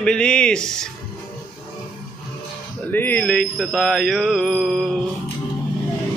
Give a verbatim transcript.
Bilis! Dali, late na tayo.